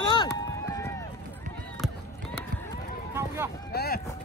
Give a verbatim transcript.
ơi. Không nha.